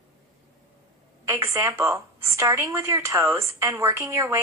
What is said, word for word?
Example, starting with your toes and working your way